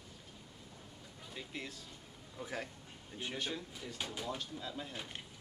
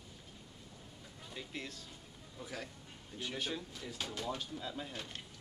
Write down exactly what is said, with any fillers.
Take these. Okay. The Your mission is to launch them at my head.